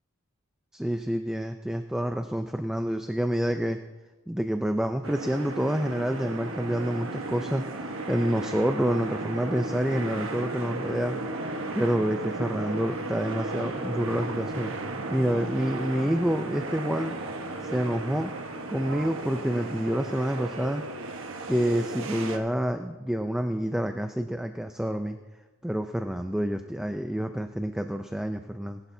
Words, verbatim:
Sí, sí, tienes, tienes toda la razón, Fernando. Yo sé que a medida que, de que pues vamos creciendo, todo en general, también van cambiando muchas cosas en nosotros, en nuestra forma de pensar y en general todo lo que nos rodea. Pero es que Fernando está demasiado duro la situación. Mira, ve, mi, mi hijo, este Juan, se enojó conmigo porque me pidió la semana pasada que si podía llevar una amiguita a la casa y que, a quedarse a dormir. Pero Fernando, ellos, ti- ay, ellos apenas tienen catorce años, Fernando.